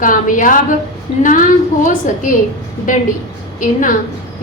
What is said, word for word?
ਕਾਮਯਾਬ ਨਾ ਹੋ ਸਕੇ। ਡੰਡੀ। ਇਹਨਾਂ